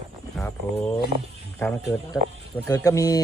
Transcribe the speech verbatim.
ครับผมทางวันเกิดวันเกิดก็มี